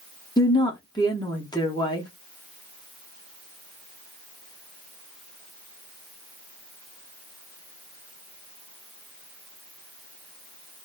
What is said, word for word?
Do not be annoyed, dear wife.